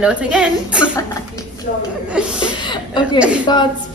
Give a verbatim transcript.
Note again. Okay, we got